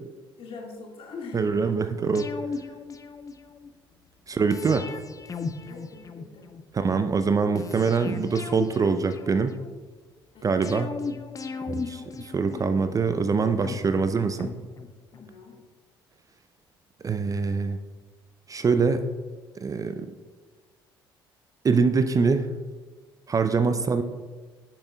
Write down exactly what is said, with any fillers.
Hürrem Sultan. Hürrem mi? Tamam. Süre bitti mi? Evet, bitti bitti. Tamam. O zaman muhtemelen bu da son tur olacak benim. Galiba. Hiç soru kalmadı. O zaman başlıyorum. Hazır mısın? Tamam. Ee, şöyle e, elindekini harcamazsan